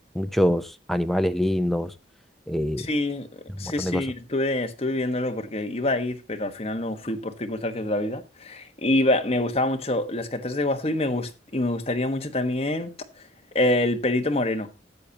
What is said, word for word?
muchos animales lindos, eh, Sí, un sí, montón de sí, cosas. estuve, estuve viéndolo porque iba a ir, pero al final no fui por circunstancias de la vida. Y iba- me gustaba mucho las cataratas de Iguazú y me, gust- y me gustaría mucho también el Perito Moreno.